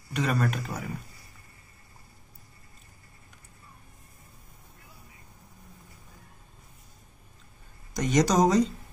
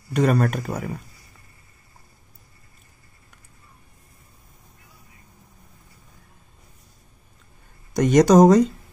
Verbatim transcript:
दूसरा मैटर के बारे में। तो ये तो हो गई